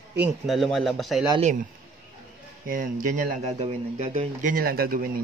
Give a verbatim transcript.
ink na lumalabas sa ilalim. Yan, ganyan lang gagawin. Gagawin, ganyan lang gagawin ninyo.